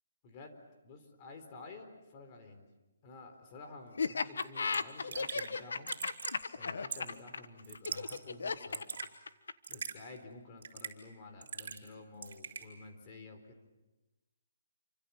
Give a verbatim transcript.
بجد بص عايز تعيط اتفرج على هندي. انا صراحه ما بحبش الكوميدي، ما بحبش الاكشن بتاعهم. الاكشن بتاعهم بيبقى اوفر صراحه. بس عادي ممكن اتفرج لهم على افلام دراما و- ورومانسيه وكده.